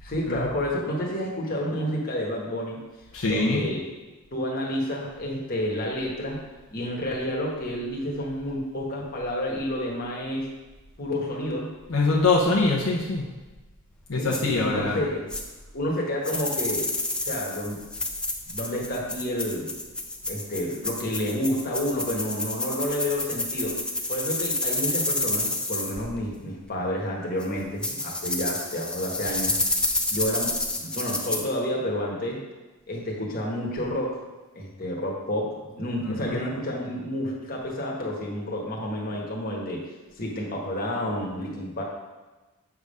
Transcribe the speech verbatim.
Sí, claro, por eso, no sé si has escuchado música de Bad Bunny, Sí, donde tú analizas este, la letra y en realidad lo que él dice son muy pocas palabras y lo demás es puro sonido. son todos sonidos, sí, sí. Es así Y uno ahora. se, uno se queda como que, o sea, ¿dó- ¿dónde está aquí el, este, lo que le gusta a uno? Pues no, no, no, no le veo sentido. Por eso que hay muchas personas, por lo menos mis, mis padres anteriormente, hace ya, hace, hace años, yo era, bueno, soy todavía, pero antes este, escuchaba mucho rock, este, rock pop. Nunca, o sea, yo no escuchaba mu- música pesada, pero sí un rock más o menos ahí como el de System of a Down, Linkin Park.